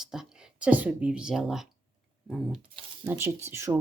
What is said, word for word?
Це собі взяла. От. Значить, що